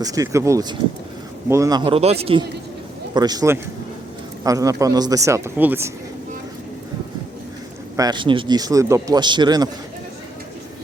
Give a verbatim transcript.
Скільки вулиць? Були на Городоцькій, пройшли аж, напевно, з десяток вулиць, перш ніж дійшли до площі Ринок.